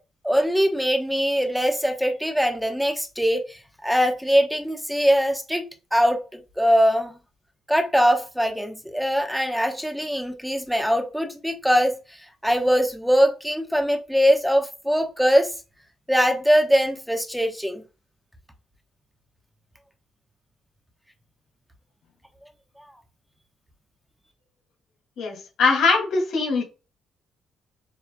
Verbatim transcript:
only made me less effective, and the next day, uh, creating see, a strict out uh, cut off I can say, uh, and actually increase my outputs because I was working from a place of focus rather than frustrating. Yes, I had the same